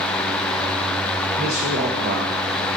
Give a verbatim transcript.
Mystery Opera.